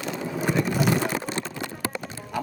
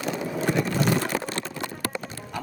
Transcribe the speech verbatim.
(no speech)